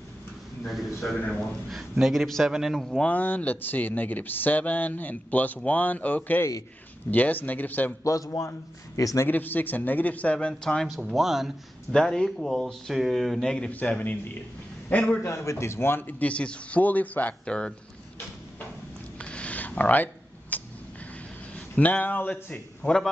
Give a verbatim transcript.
Negative seven and one. Negative seven and one. Let's see. Negative seven and plus one. Okay. Yes, negative seven plus one is negative six, and negative seven times one, that equals to negative seven indeed. And we're done with this one. This is fully factored. All right. Now let's see. What about